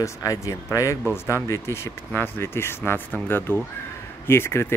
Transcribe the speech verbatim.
один. Проект был сдан в две тысячи пятнадцатом — две тысячи шестнадцатом году. Есть критерии